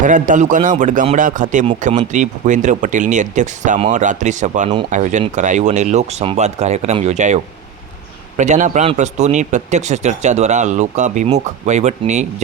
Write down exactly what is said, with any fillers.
થરાદ તાલુકાના વડગામડા ખાતે મુખ્યમંત્રી ભૂપેન્દ્ર પટેલની અધ્યક્ષતામાં રાત્રિ સભાનું આયોજન કરાયું અને લોક સંવાદ કાર્યક્રમ યોજાયો. પ્રજાના પ્રાણ પ્રશ્નોની પ્રત્યક્ષ ચર્ચા દ્વારા લોકાભિમુખ વહીવટની